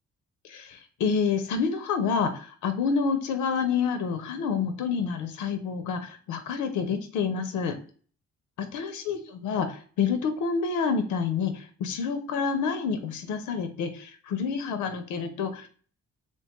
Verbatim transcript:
えー、サメの歯は顎の内側にある歯の元になる細胞が分かれてできています。新しい歯はベルトコンベヤーみたいに後ろから前に押し出されて、古い歯が抜けると